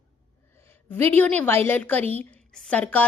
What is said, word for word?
વીડિયોને વાયરલ કરી સરકાર